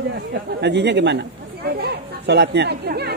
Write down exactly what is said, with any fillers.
Ngajinya gimana? Sholatnya?